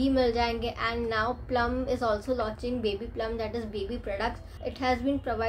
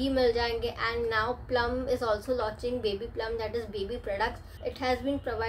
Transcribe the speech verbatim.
मिल जाएंगे. And now plum is also launching baby plum, that is baby products. It has been provide